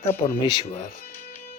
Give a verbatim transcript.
परमेश्वर